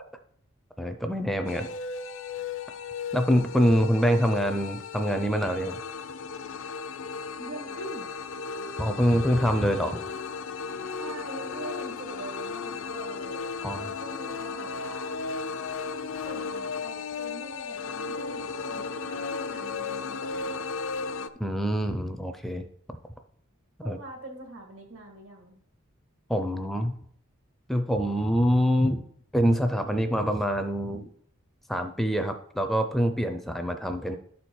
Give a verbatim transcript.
เออก็ไม่แน่เหมือนกันแล้วคุณคุณคุณแบงค์ทำงานทำงานนี้มานานหรือยังอ๋อเพิ่งเพิ่งทำเลยเหรออ๋ออืมโอเคเออ มาเป็นสถาปนิกนานหรือยังผมคือผมเป็นสถาปนิกมาประมาณสามปีอะครับแล้วก็เพิ่งเปลี่ยนสายมาทำเป็น